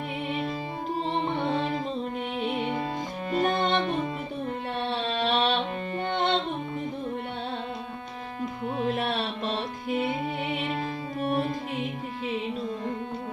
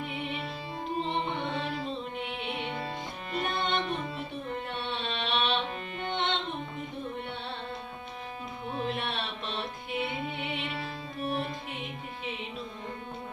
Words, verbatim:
তোমার মনে লাগুক দোলা লাগুক দোলা ভোলা পথের পথিক হেন